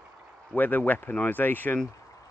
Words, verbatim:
weather weaponization,